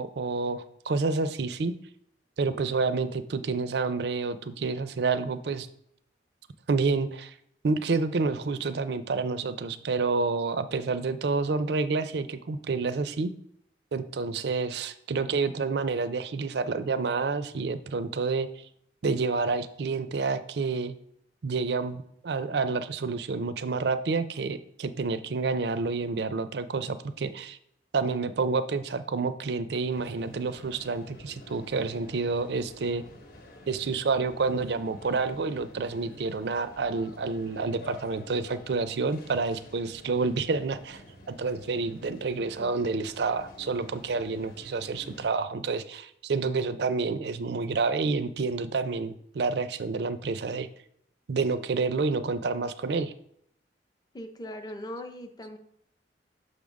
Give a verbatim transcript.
o cosas así, sí, pero pues obviamente tú tienes hambre o tú quieres hacer algo, pues también creo que no es justo también para nosotros, pero a pesar de todo son reglas y hay que cumplirlas así. Entonces, creo que hay otras maneras de agilizar las llamadas y de pronto de, de llevar al cliente a que llegue a, un- a- a la resolución mucho más rápida que, que tener que engañarlo y enviarlo a otra cosa, porque también me pongo a pensar como cliente, imagínate lo frustrante que se tuvo que haber sentido este, este usuario cuando llamó por algo y lo transmitieron a- al, al- al departamento de facturación para después lo volvieran a, a transferir de regreso a donde él estaba, solo porque alguien no quiso hacer su trabajo. Entonces, siento que eso también es muy grave y entiendo también la reacción de la empresa de, de no quererlo y no contar más con él. Sí, claro, ¿no? Y también